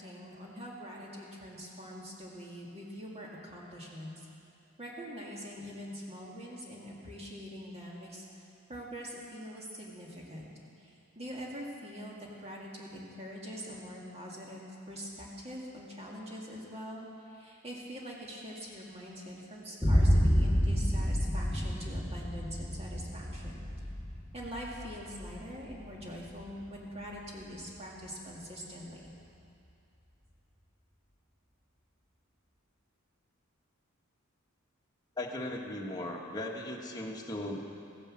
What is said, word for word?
on how gratitude transforms the way we view our accomplishments. Recognizing even small wins and appreciating them makes progress feel significant. Do you ever feel that gratitude encourages a more positive perspective on challenges as well? I feel like it shifts your mindset from scarcity and dissatisfaction to abundance and satisfaction. And life feels lighter and more joyful when gratitude is practiced consistently. I couldn't agree more. Gratitude seems to